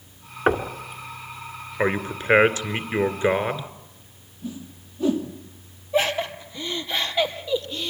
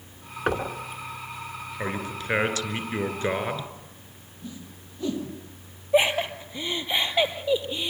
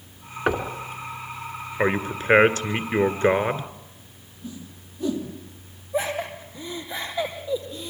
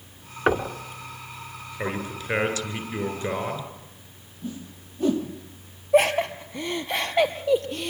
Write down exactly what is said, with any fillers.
Are you prepared to meet your God?